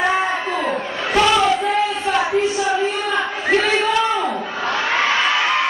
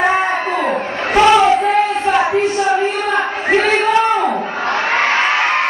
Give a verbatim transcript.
Com vocês, Fabi Lima e Limão.